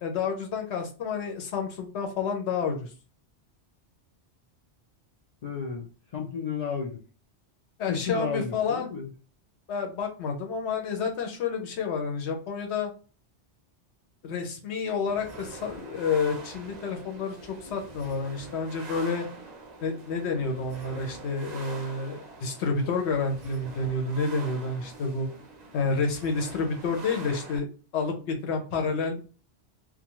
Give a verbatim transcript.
Ya daha ucuzdan kastım hani Samsung'dan falan daha ucuz. He, Samsung'dan daha ucuz. Ya Nesi daha Xiaomi ucuz falan abi? ben bakmadım ama hani zaten şöyle bir şey var. Hani Japonya'da resmi olarak da sa- e, Çinli telefonları çok satmıyorlar. Hani işte önce böyle ne, ne deniyordu onlara işte e, distribütör garantili mi deniyordu ne deniyordu hani işte bu yani resmi distribütör değil de işte alıp getiren paralel